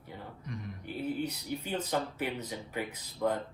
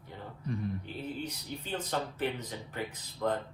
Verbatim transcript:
you know, mm-hmm. you, you feel some pins and pricks, but